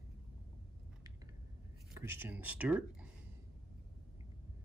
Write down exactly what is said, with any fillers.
Christian Stewart.